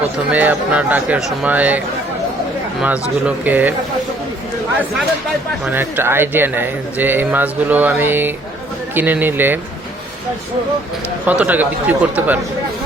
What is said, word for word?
প্রথমে আপনার ডাকের সময় মাছগুলোকে মানে একটা আইডিয়া নেয় যে এই মাছগুলো আমি কিনে নিলে কত টাকা বিক্রি করতে পারবো।